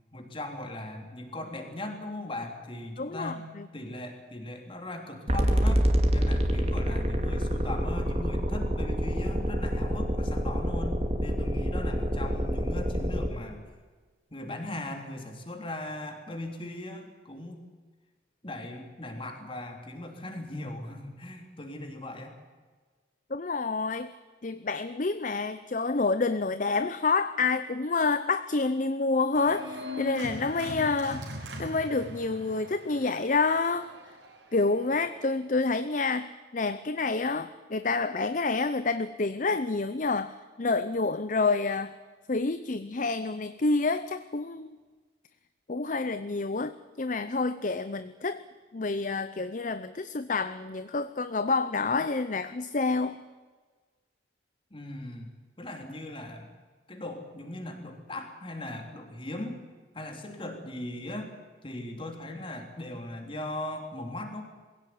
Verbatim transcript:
một trăm gọi là những con đẹp nhất đúng không bạn, thì chúng đúng ta rồi. tỷ lệ tỷ lệ nó ra cực thấp luôn á, nên là những gọi là những người sưu tầm, những người thích bê bê quy rất là háo hức và săn đón luôn. Nên tôi nghĩ đó là một trong những chiến lược mà người bán hàng, người sản xuất ra bê bê quy cũng đẩy đẩy mạnh và kiếm được khá là nhiều. Tôi nghĩ là như vậy á. Đúng rồi, thì bạn biết mà, trời ơi, nội đình nội đám hot ai cũng ờ, bắt chen đi mua hết, cho nên là nó mới ờ, nó mới được nhiều người thích như vậy đó. Kiểu má, tôi tôi thấy nha, làm cái này á, người ta mà bán cái này á, người ta được tiền rất là nhiều nhờ, lợi nhuận rồi ờ, phí chuyển hàng đồ này kia á, chắc cũng cũng hơi là nhiều á, nhưng mà thôi kệ, mình thích, vì ờ, kiểu như là mình thích sưu tầm những con con gấu bông đó cho nên là không sao. Ừm, với lại hình như là cái độ giống như là độ đắt hay là độ hiếm hay là sức rực gì á, thì tôi thấy là đều là do một mắt đó.